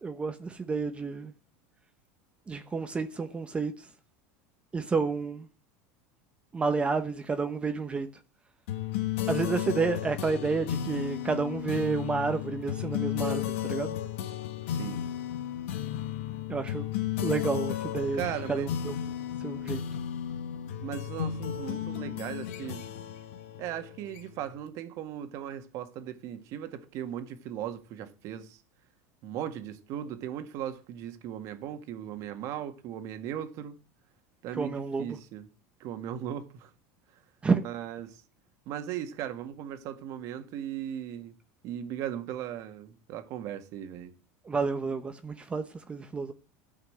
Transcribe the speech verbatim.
Eu gosto dessa ideia de, de que conceitos são conceitos e são maleáveis e cada um vê de um jeito. Às vezes essa ideia é aquela ideia de que cada um vê uma árvore mesmo sendo a mesma árvore, tá ligado? Sim. Eu acho legal essa ideia. Cara, de cada um vê o seu jeito. Mas são assuntos muito legais, acho que... É, acho que de fato não tem como ter uma resposta definitiva, até porque um monte de filósofo já fez um monte de estudo. Tem um monte de filósofo que diz que o homem é bom, que o homem é mau, que o homem é neutro. Tá, que o homem é um lobo. Que o homem é um lobo. Mas, mas é isso, cara. Vamos conversar outro momento e... E brigadão pela, pela conversa aí, velho. Valeu, valeu. Eu gosto muito de falar dessas coisas filosóficas.